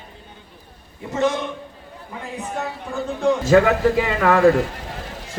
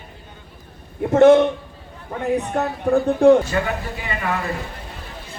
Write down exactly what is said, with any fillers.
ఇప్పుడు మన ఇస్కాన్ ప్రొద్దుటూరు జగత్తుకే నాథుడు